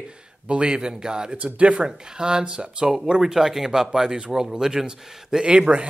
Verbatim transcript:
believe in God. It's a different concept. So what are we talking about by these world religions? The Abraham